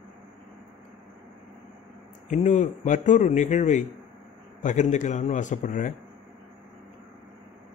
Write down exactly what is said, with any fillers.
இன்னும் மற்றொரு நிகழ்வை பகிர்ந்துக்கலாம்னு ஆசைப்படுறேன்.